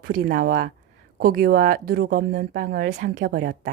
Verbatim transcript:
불이 나와 고기와 누룩 없는 빵을 삼켜버렸다.